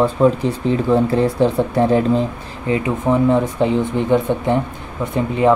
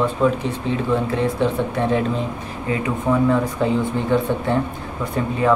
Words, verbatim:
Hotspot की speed को increase कर सकते हैं रेडमी ए टू फ़ोन में और इसका यूज़ भी कर सकते हैं। और सिंपली आप